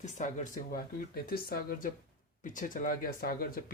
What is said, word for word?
Tethys सागर से हुआ है, क्योंकि टेथिस सागर जब पीछे चला गया, सागर जब